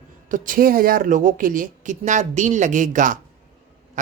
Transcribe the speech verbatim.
तो छः हज़ार लोगों के लिए कितना दिन लगेगा?